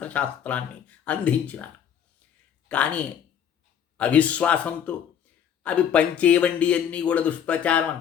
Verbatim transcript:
శాస్త్రాన్ని అందించినారు. కానీ అవిశ్వాసంతో అవి పంచేవండి అన్నీ కూడా దుష్ప్రచారం